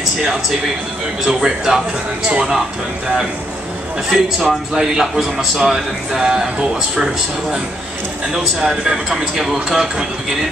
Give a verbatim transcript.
See it on T V when the boom was all ripped up and, and torn up, and um, a few times Lady Luck was on my side and, uh, and brought us through. So um, and also had a bit of a coming together with Kirkham at the beginning.